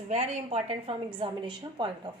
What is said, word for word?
very important from examination point of view.